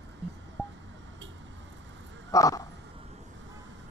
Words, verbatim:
Ah.